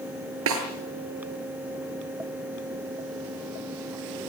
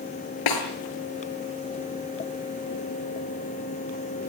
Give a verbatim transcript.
(no speech)